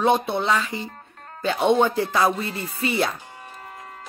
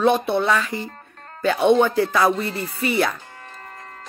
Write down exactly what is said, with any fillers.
loto lahi pe aua te tawiri fia.